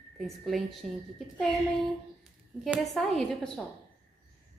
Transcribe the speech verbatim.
Tem suculentinho aqui que tem, hein? Não querer sair, viu, pessoal?